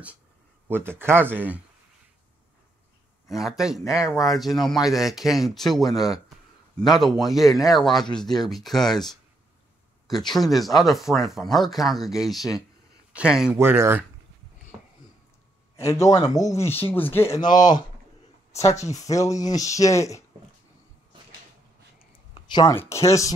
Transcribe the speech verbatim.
with the cousin. And I think Naraj, you know, might have came too in a, another one. Yeah, Naraj was there because Katrina's other friend from her congregation came with her. And during the movie, she was getting all touchy-feely and shit. Trying to kiss